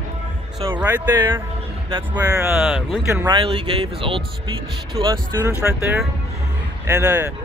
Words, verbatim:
So right there, that's where uh, Lincoln Riley gave his old speech to us students right there. And uh,